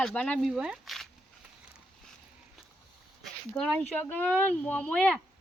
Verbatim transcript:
બના બીવો ગણાઈ શગન મોમોયા